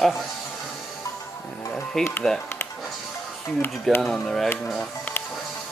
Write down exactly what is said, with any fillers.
Ah, and I hate that huge gun on the Ragnarok.